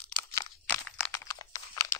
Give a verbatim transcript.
(no speech)